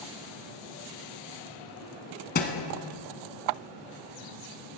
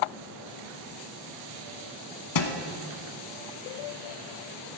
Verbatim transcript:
(no speech)